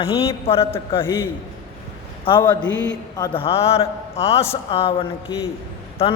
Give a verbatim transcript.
नहीं परत कही, अवधि आधार आस आवन की।